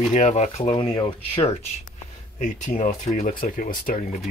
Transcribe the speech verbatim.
We have a colonial church, eighteen oh three. Looks like it was starting to be